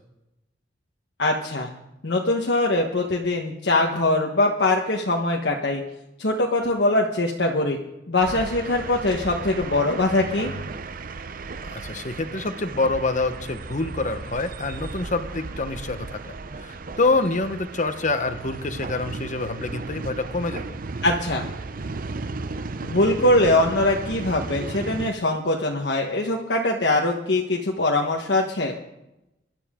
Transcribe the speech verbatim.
আচ্ছা, নতুন শহরে প্রতিদিন চা ঘর বা পার্কে সময় কাটাই, ছোট কথা বলার চেষ্টা করি। ভাষা শেখার পথে সব থেকে বড় বাধা কি? আচ্ছা, সেক্ষেত্রে সবচেয়ে বড় বাধা হচ্ছে ভুল করার ভয় আর নতুন শব্দে একটু অনিশ্চয়তা থাকা। তো নিয়মিত চর্চা আর ভুলকে শেখার অংশ হিসেবে ভাবলে কিন্তু এই ভয়টা কমে যাবে। আচ্ছা, ভুল করলে অন্যরা কি ভাববেন সেটা নিয়ে সংকোচন হয়, এসব কাটাতে আরো কি কিছু পরামর্শ আছে?